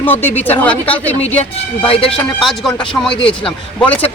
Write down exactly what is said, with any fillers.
মধ্যে বিচার হবে। আমি কালকে মিডিয়া ভাইদের সামনে পাঁচ ঘন্টা সময় দিয়েছিলাম, বলেছে